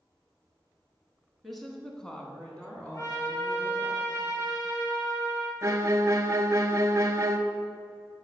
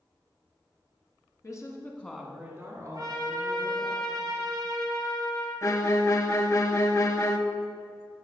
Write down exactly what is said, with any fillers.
Missus McClobber in our office.